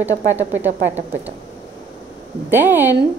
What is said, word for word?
it up, pat up it up, pat up it up. Then